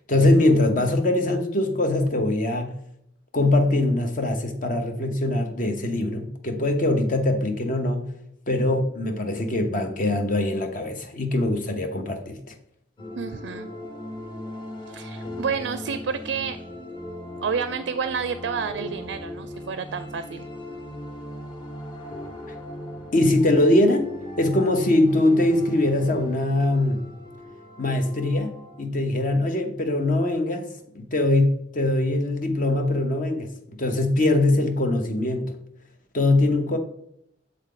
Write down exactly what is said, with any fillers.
Entonces, mientras vas organizando tus cosas, te voy a compartir unas frases para reflexionar de ese libro, que puede que ahorita te apliquen o no, pero me parece que van quedando ahí en la cabeza y que me gustaría compartirte. Ujú. Bueno, sí, porque obviamente igual nadie te va a dar el dinero, ¿no? Si fuera tan fácil. Y si te lo dieran, es como si tú te inscribieras a una mm, maestría y te dijeran, oye, pero no vengas, te doy, te doy el diploma, pero no vengas. Entonces pierdes el conocimiento. Todo tiene un costo.